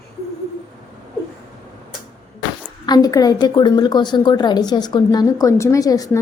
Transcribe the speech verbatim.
And ఇక్కడైతే కుడుముల కోసం కూడా రెడీ చేసుకుంటున్నాను. కొంచెమే చేస్తున్నాను.